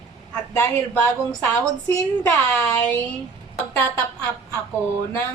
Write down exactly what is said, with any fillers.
At dahil bagong sahod si Inday, magtatap up ako ng